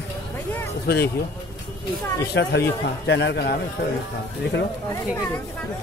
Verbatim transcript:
उसको देखियो, इशरत हबीब खान चैनल का नाम है, इशरत हबीब खान लिख लो।